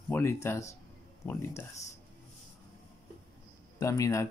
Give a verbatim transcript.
bolitas, bolitas. También acá